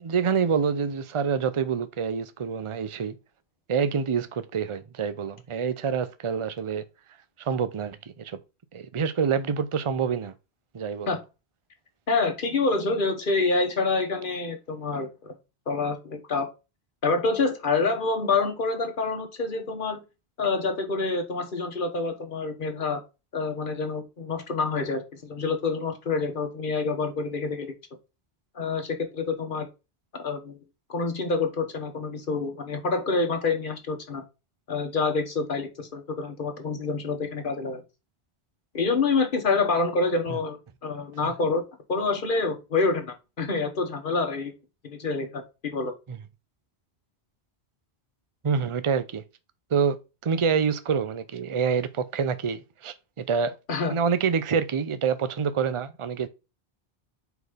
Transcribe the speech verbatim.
যেখানেই বলো যে যে স্যাররা যতই বলুক এআই ইউজ করবো না এই সেই, এআই কিন্তু ইউজ করতেই হয় যাই বলো। এআই ছাড়া আজকাল আসলে সম্ভব না আর কি এসব। এই বিশেষ করে ল্যাব রিপোর্ট তো সম্ভবই না, যাই বলো। হ্যাঁ, ঠিকই বলেছো যে হচ্ছে এআই ছাড়া এখানে তোমার আহ, চলা আসলে টাফ। ব্যাপারটা হচ্ছে স্যারেরা ব- বারণ করে, তার কারণ হচ্ছে যে তোমার আহ, যাতে করে তোমার সৃজনশীলতা বা তোমার মেধা আহ, মানে যেন নষ্ট না হয়ে যায় আর কি। সৃজনশীলতা যদি নষ্ট হয়ে যায় তাহলে তুমি এআই ব্যবহার করে দেখে দেখে লিখছো, আহ, সেক্ষেত্রে তো তোমার আম, কোনো কিছু চিন্তা করতে হচ্ছে না, কোনো কিছু মানে হঠাৎ করে মাথায় নিয়ে আসতে হচ্ছে না। আহ, যা দেখছো তাই লিখতেছো, সুতরাং তোমার তো কোনো সৃজনশীলতা এখানে কাজে লাগাচ্ছে। এই জন্যই আর কি স্যারেরা বারণ করে যেন হুম। আহ, না করো, তারপরেও আসলে হয়ে ওঠে না। এত ঝামেলা এই জিনিসের লেখা, কি বলো? হুম হম হম, ওইটাই আর কি। তো তুমি কি এআই ইউজ করো, মানে কি এআই এর পক্ষে নাকি এটা? মানে অনেকেই দেখছি আর কি এটা পছন্দ করে না অনেকে।